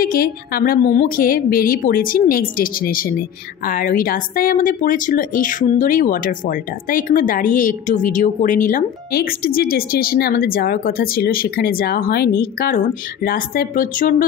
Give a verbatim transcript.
থেকে আমরা মোমো খেয়ে বেরিয়ে পড়েছি নেক্সট ডেস্টিনেশনে। আর ওই রাস্তায় আমাদের পড়েছিল এই সুন্দর এই ওয়াটারফলটা, তাই এখানে দাঁড়িয়ে একটু ভিডিও করে নিলাম। নেক্সট যে ডেস্টিনেশনে আমাদের যাওয়ার কথা ছিল সেখানে যাওয়া হয়নি, কারণ রাস্তায় প্রচণ্ড